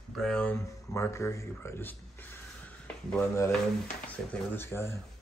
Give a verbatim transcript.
brown marker. You can probably just blend that in. Same thing with this guy.